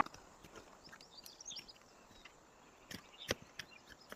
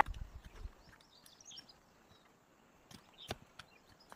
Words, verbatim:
(no speech)